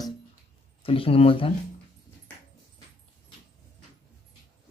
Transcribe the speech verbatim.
तो लिखेंगे मूलधन